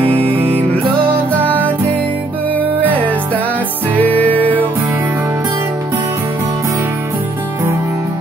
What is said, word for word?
Love thy neighbor as thyself.